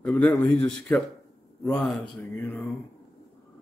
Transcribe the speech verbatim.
evidently he just kept rising, you know.